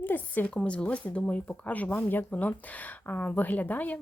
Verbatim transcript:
Десь в якомусь влозі, думаю, покажу вам, як воно а, виглядає.